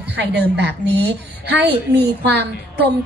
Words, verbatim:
ไทยเดิมแบบนี้ให้มีความกลม